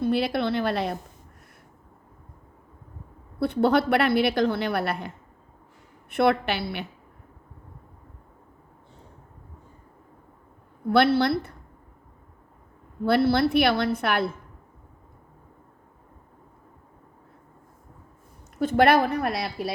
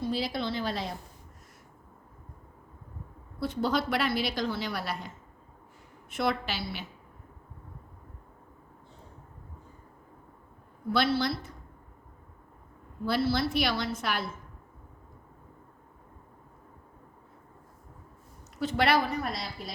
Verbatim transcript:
Miracle होने वाला है, अब कुछ बहुत बड़ा मिरेकल होने वाला है शॉर्ट टाइम में। वन मंथ वन मंथ या वन साल कुछ बड़ा होने वाला है आपकी लाइफ।